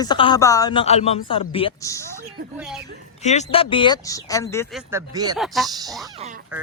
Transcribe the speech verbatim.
Sa kahabaan ng Almanzar Beach. Here's the beach and this is the beach.